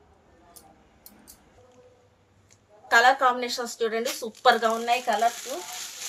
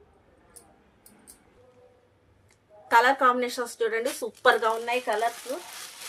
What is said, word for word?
Colour combinations చూడండి, super గా ఉన్నాయి కలర్స్.